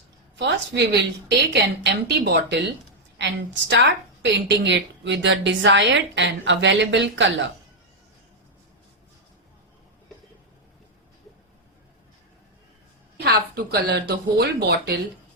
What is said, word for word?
First we will take an empty bottle and start painting it with the desired and available color. We have to color the whole bottle